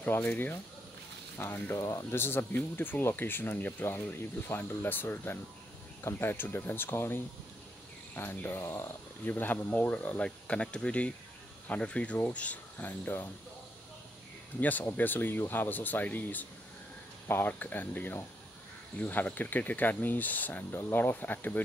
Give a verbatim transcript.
Yabral area, and uh, this is a beautiful location in Yabral. You will find a lesser than compared to Defense Colony, and uh, you will have a more uh, like connectivity, one hundred feet roads, and uh, yes, obviously you have a societies, park, and you know you have a cricket academies and a lot of activities.